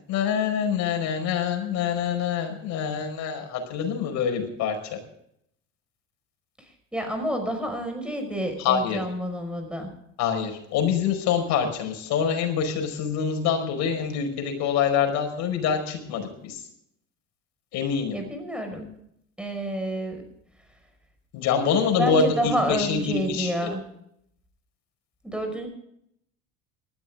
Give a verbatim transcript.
Na na na na na na na na na. Hatırladın mı böyle bir parça? Ya ama o daha önceydi Hayır. Ekran Bonomo'da. Hayır. O bizim son parçamız. Sonra hem başarısızlığımızdan dolayı hem de ülkedeki olaylardan sonra bir daha çıkmadık biz. Eminim. Ya bilmiyorum. Ee, Can Bonomo da bu bence arada ilk daha beşe önceydi girmişti. ya. Dördüncü